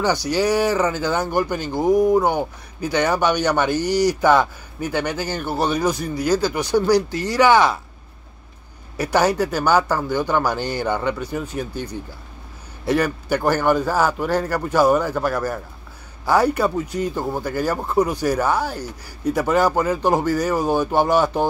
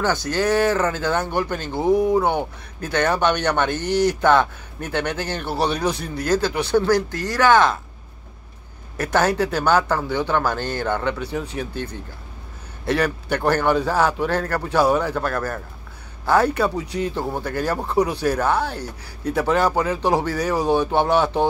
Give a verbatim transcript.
una sierra, ni te dan golpe ninguno, ni te llevan para Villamarista, ni te meten en el cocodrilo sin dientes. Todo eso es mentira. Esta gente te matan de otra manera, represión científica. Ellos te cogen ahora y dicen, ah, tú eres el encapuchado, echa para que vean. Ay, capuchito, como te queríamos conocer, ay. Y te ponen a poner todos los videos donde tú hablabas todo.